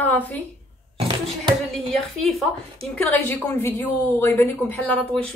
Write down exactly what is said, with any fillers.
صافي شفتوا شي حاجه اللي هي خفيفه. يمكن غيجيكم الفيديو غيبان لكم بحال راه طويل